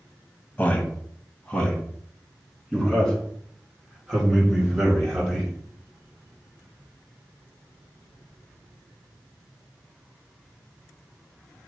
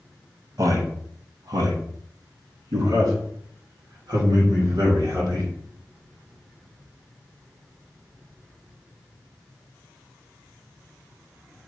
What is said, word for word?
I, I, you have, have made me very happy.